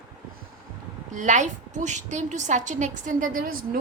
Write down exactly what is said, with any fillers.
Life pushed them to such an extent that there was no